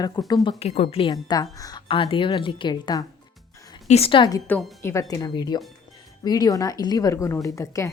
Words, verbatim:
ಕುಟುಂಬಕ್ಕೆ ಕೊಡಲಿ ಅಂತ ಆ ದೇವರಲ್ಲಿ ಕೇಳ್ತಾ ಇಷ್ಟ ಆಗಿತ್ತು ಇವತ್ತಿನ ವಿಡಿಯೋ ವಿಡಿಯೋನ ಇಲ್ಲಿವರೆಗೂ ನೋಡಿದ್ದಕ್ಕೆ